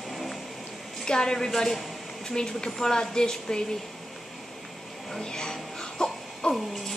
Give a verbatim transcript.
Got everybody, which means we can pull out this baby. Oh yeah. Oh, oh.